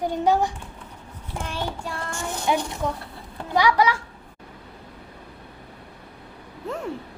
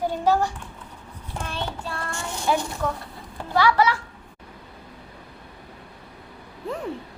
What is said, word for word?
தெரிந்தாங்க எடுத்துக்கோ வா போலாம். ம்